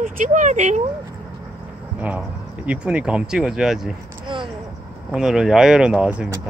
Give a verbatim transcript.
찍어야 돼요. 아, 이쁘니까 한번 찍어줘야지. 응. 오늘은 야외로 나왔습니다.